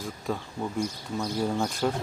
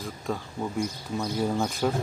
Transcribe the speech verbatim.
Bu bilgi ihtimal yarın açar.